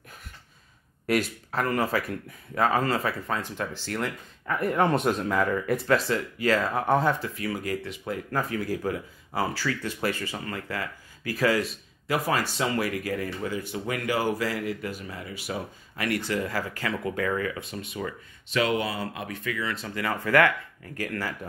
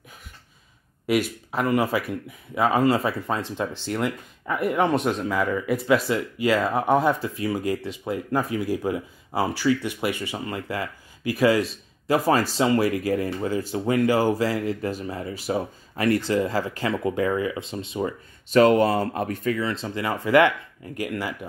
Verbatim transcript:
is, I don't know if I can, I don't know if I can find some type of sealant. It almost doesn't matter. It's best that, yeah, I'll have to fumigate this place. Not fumigate, but um, treat this place or something like that. Because they'll find some way to get in. Whether it's the window, vent, it doesn't matter. So I need to have a chemical barrier of some sort. So um, I'll be figuring something out for that and getting that done.